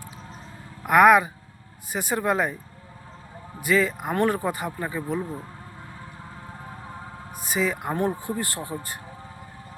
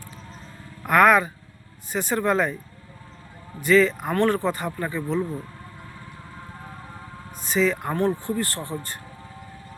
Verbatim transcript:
আর শেষের বেলায় যে আমলের কথা আপনাকে বলবো, সে আমল খুবই সহজ।